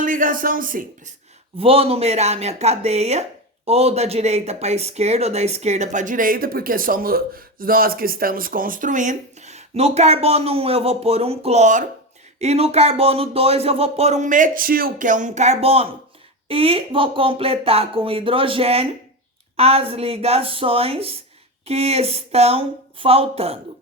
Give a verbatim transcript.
ligação simples. Vou numerar minha cadeia, ou da direita para a esquerda, ou da esquerda para a direita, porque somos nós que estamos construindo. No carbono um eu vou pôr um cloro, e no carbono dois eu vou pôr um metil, que é um carbono. E vou completar com hidrogênio as ligações que estão faltando.